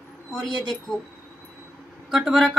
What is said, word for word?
और ये देखो कटवर्क